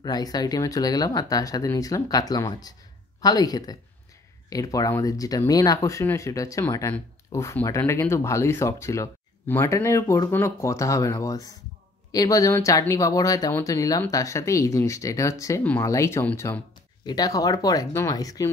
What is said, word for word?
Rice আইটেমে চলে গেলাম আর তার সাথে নিয়েছিলাম কাতলা মাছ, ভালোই খেতে। এরপর আমাদের যেটা মেন আকর্ষণীয় সেটা হচ্ছে মাটন। উফ, মাটনটা কিন্তু ভালোই সফট ছিল, মাটনের উপর কোনো কথা হবে না বস। এরপর যেমন চাটনি পাঁপড় হয় তেমন তো নিলাম, তার সাথে এই জিনিসটা, এটা হচ্ছে মালাই চমচম। এটা খাওয়ার পর একদম আইসক্রিম